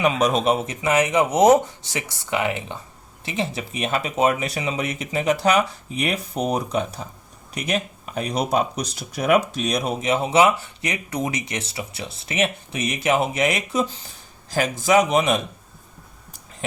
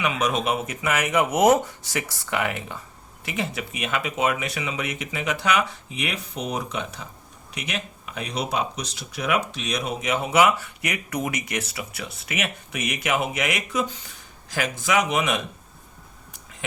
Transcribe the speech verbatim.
Number होगा वो कितना आएगा, वो सिक्स का आएगा, ठीक है। जबकि यहाँ पे कोऑर्डिनेशन नंबर ये कितने का था, ये फोर का था, ठीक है। आई होप आपको स्ट्रक्चर अब क्लियर हो गया होगा, ये टू डी के स्ट्रक्चर्स, ठीक है। तो ये क्या हो गया, एक हेक्सागोनल